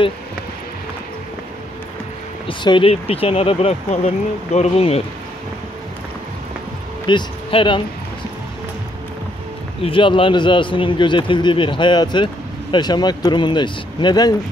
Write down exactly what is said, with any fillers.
söyleyip bir kenara bırakmalarını doğru bulmuyorum. Biz her an Yüce Allah'ın rızasının gözetildiği bir hayatı yaşamak durumundayız. Neden